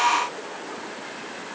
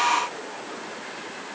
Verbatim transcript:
(no speech)